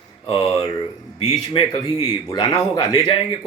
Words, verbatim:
और बीच में कभी बुलाना होगा, ले जाएंगे।